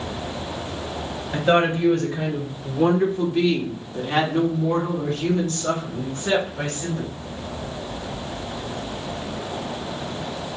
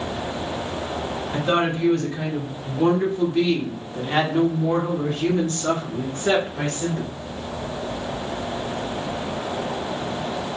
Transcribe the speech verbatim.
I thought of you as a kind of wonderful being that had no mortal or human suffering except by sympathy.